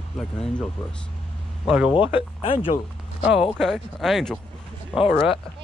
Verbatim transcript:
Like an angel to us. Like a what? Angel. Oh, okay. Angel. All right.